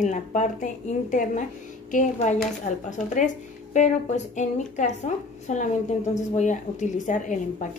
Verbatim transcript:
en la parte interna que vayas al paso tres, pero pues en mi caso solamente entonces voy a utilizar el empaque